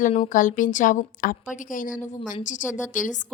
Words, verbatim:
లను కల్పించావు. అప్పటికైనా నువ్వు మంచి చెడ్డ తెలుసుకో